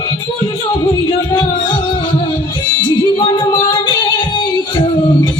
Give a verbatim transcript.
পূর্ণ হইল না জীবন মানে তো